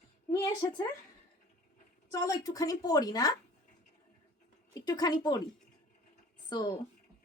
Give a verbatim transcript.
নিয়ে এসেছে, চলো একটুখানি পড়ি না, একটুখানি পড়ি। সো